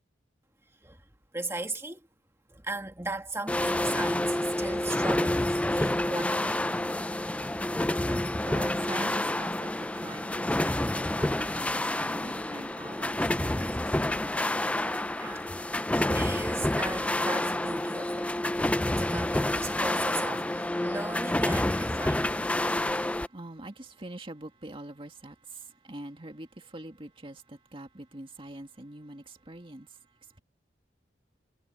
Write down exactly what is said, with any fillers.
Precisely, and that's something science still struggles to quantify. Science is absolutely quantifiable precisely, but accessible. It is, and that's the beauty of it. It's a continuous process of learning and evolution. Um, I just finished a book by Oliver Sacks, and her beautifully bridges that gap between science and human experience.